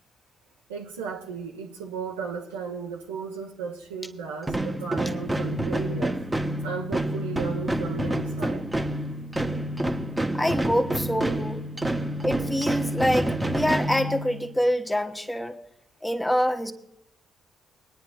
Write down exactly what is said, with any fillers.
Exactly. It's about understanding the forces that shaped us, the patterns and behaviors, and hopefully learning from the inside. I hope so too. It feels like we are at a critical juncture in a